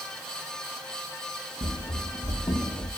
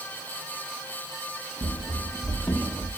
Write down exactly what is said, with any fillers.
(no speech)